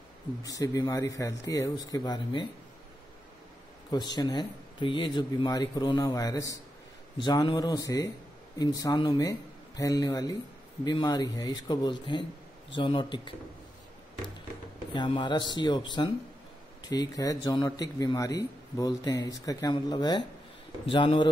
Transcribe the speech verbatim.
से बीमारी फैलती है उसके बारे में क्वेश्चन है। तो ये जो बीमारी कोरोना वायरस जानवरों से इंसानों में फैलने वाली बीमारी है, इसको बोलते हैं ज़ूनोटिक। यह हमारा सी ऑप्शन ठीक है, ज़ूनोटिक बीमारी बोलते हैं। इसका क्या मतलब है? जानवरों